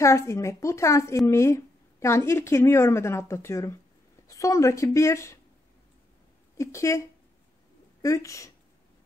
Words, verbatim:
ters ilmek. Bu ters ilmeği, yani ilk ilmeği örmeden atlatıyorum. Sonraki bir, iki, üç,